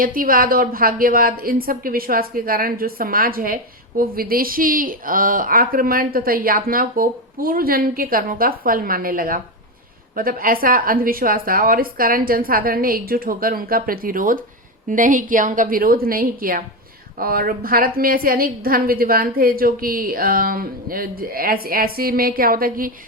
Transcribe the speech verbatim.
नियतिवाद और भाग्यवाद, इन सब के विश्वास के कारण जो समाज है वो विदेशी आक्रमण तथा यातनाओं को पूर्व जन्म के कर्मों का फल मानने लगा। मतलब ऐसा अंधविश्वास था और इस कारण जनसाधारण ने एकजुट होकर उनका प्रतिरोध नहीं किया, उनका विरोध नहीं किया। और भारत में ऐसे अनेक धर्म विद्वान थे जो कि ऐसे में क्या होता है कि